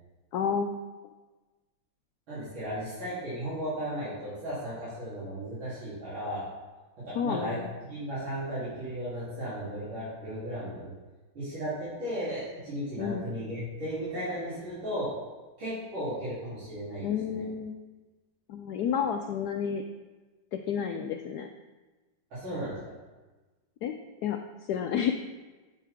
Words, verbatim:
ああ、なんですけど、実際って日本語わからないとツアー参加するのも難しいから、なんか、まあ、そうなん外国人が参加できるようなツアーのプログラプログラムにしらってて、いちにちうん。何国限定みたいなのにすると、結構受けるかもしれないうですね。ーん。あー、今はそんなにできないんですね。あ、そうなんですか。えいや、知らない。